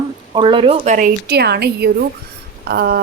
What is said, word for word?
ഉള്ളൊരു വെറൈറ്റിയാണ് ഈ ഒരു